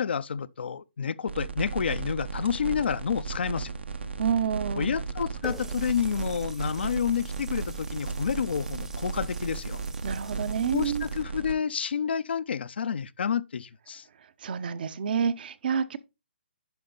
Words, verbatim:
で遊ぶと、猫と猫や犬が楽しみながら脳を使いますよ。うおーん。やつを使ったトレーニングも名前を呼んで来てくれた時に褒める方法も効果的ですよ。なるほどこうしたね。工夫で信頼関係がさらに深まっていきます。そうなんですね。いや、きょ